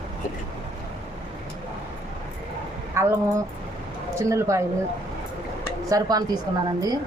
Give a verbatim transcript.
అల్లము, చిన్నులపాయలు సరిపాను తీసుకున్నానండి.